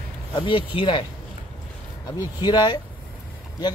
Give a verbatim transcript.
अब ये खीरा है, अब ये खीरा है